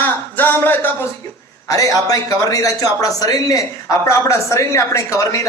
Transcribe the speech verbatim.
જા હમણાં તપ પહોંચી ગયો. અરે આપણે ખબર નહીં રાખ્યો આપણા શરીરને, આપણા આપણા શરીરને આપણે ખબર નહીં